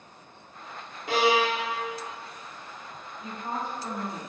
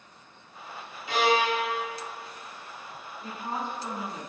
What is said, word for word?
You pause for a moment.